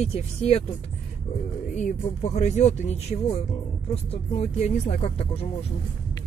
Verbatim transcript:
Видите, все тут и погрызет, и ничего. Просто, ну, я не знаю, как так уже можно.